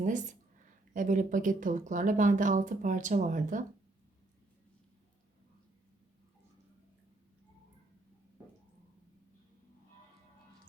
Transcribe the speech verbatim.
Böyle baget tavuklarla. Bende altı parça vardı.